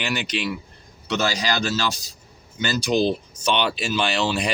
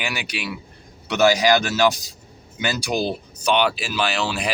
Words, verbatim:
panicking, but I had enough mental thought in my own head